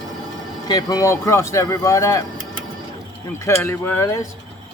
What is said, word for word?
Keep them all crossed, everybody. Them curly whirlies.